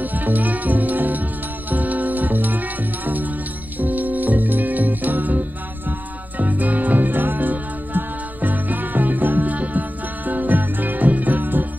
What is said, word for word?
(no speech)